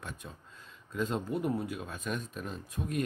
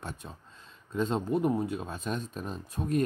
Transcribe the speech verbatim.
봤죠. 그래서 모든 문제가 발생했을 때는 초기에